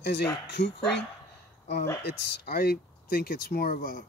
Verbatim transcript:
as a kukri. Um, it's I think it's more of a